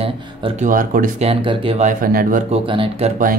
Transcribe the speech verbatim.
और QR code scan करके wifi network को कनेक्ट कर पाएंगे।